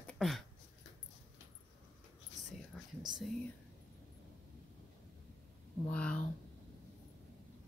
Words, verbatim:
Let's see if I can see. Wow.